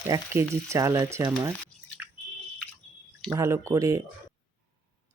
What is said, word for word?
এক কেজি চাল আছে আমার। ভালো করে